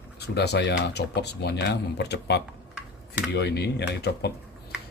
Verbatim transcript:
sudah saya copot semuanya, mempercepat video ini, ya copot